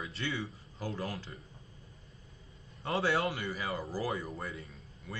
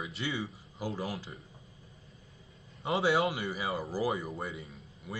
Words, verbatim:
a Jew hold on to. Oh, they all knew how a royal wedding